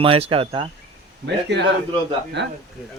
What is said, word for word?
महेश काय होता?